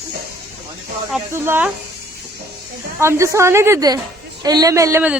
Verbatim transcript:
Abdullah. Amca sana ne dedi? Elleme elleme dedi.